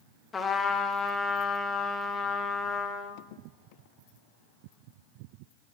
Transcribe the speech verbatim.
(no speech)